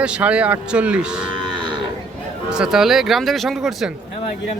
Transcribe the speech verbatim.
সাড়ে আটচল্লিশ। আচ্ছা, তাহলে গ্রাম থেকে সংগ্রহ করছেন? হ্যাঁ ভাই, গ্রাম